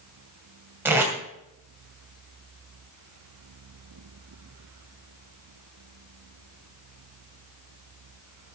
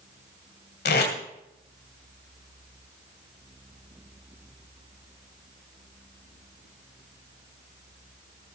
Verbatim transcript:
(no speech)